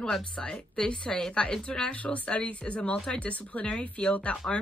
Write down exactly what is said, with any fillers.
website, they say that international studies is a multidisciplinary field that arms